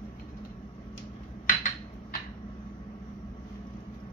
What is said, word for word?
(no speech)